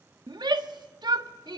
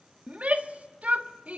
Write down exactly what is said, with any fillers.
Mister P